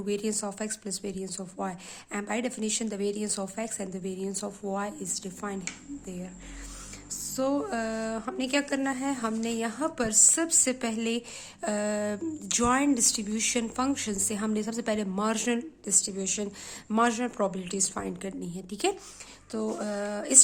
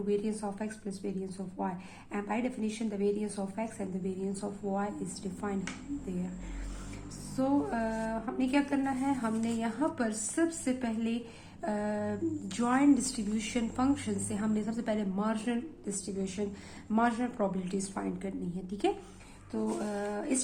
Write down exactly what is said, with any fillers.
variance of x plus variance of y, and by definition the variance of x and the variance of y is defined there. So so, uh, हमने क्या करना है, हमने यहाँ पर सबसे पहले जॉइंट डिस्ट्रीब्यूशन फंक्शन से हमने सबसे पहले marginal distribution marginal probabilities find करनी है, ठीक है. तो uh, इस